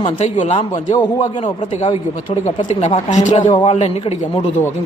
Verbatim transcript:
મન થઈ ગયો લાંબો જેવો હુવા ગયો ને પ્રતિક આવી ગયો થોડીક પ્રતિકના ભાકા હેમરા જેવા વાળ લઈને નીકળી ગયા મોઢું ધોવા.